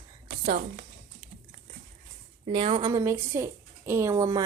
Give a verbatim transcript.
So now I'm gonna mix it in with my